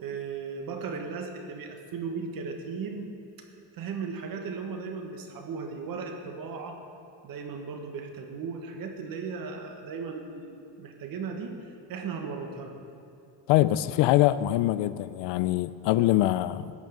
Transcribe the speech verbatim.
آه، بكر اللزق اللي بيقفلوا بيه الكراتين، فاهم؟ الحاجات اللي هم دايما بيسحبوها دي، ورق الطباعه دايما برضو بيحتاجوه، الحاجات اللي هي دايما محتاجينها دي احنا هنوردها لهم. طيب بس في حاجة مهمة جدا، يعني قبل ما